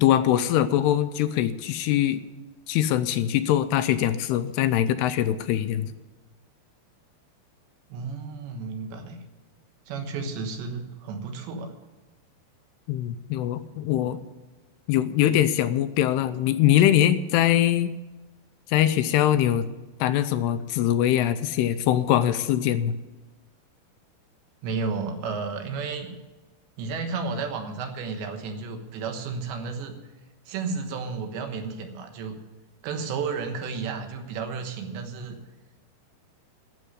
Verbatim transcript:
读完博士了过后就可以继续去申请去做大学讲师，在哪一个大学都可以这样子。嗯，明白，这样确实是很不错啊。嗯，我我有有点小目标了。你你那年在在学校你有担任什么职位啊？这些风光的事件吗？没有，呃，因为你现在看我在网上跟你聊天就比较顺畅，但是现实中我比较腼腆吧，就跟熟的人可以啊，就比较热情，但是